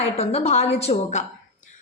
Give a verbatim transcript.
ആയിട്ടൊന്ന് ഭാഗിച്ചു നോക്കാം.